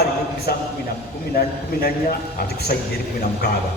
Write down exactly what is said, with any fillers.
kumina kumina kumina nya ati kusaidia kumina mkaga